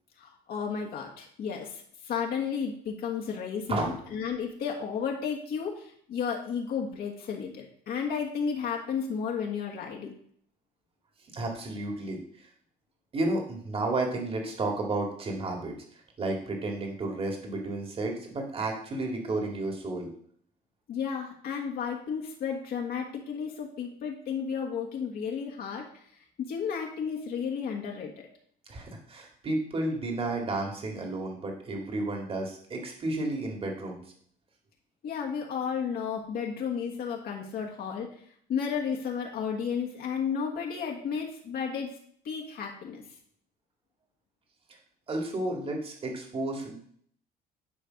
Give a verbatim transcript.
Oh my god, yes. Suddenly it becomes racing, and if they overtake you, your ego breaks a little. And I think it happens more when you're riding. Absolutely. You know, now I think let's talk about gym habits, like pretending to rest between sets but actually recovering your soul. Yeah, and wiping sweat dramatically so people think we are working really hard. Gym acting is really underrated. People deny dancing alone, but everyone does, especially in bedrooms. Yeah, we all know bedroom is our concert hall, mirror is our audience, and nobody admits, but it's peak happiness. Also, let's expose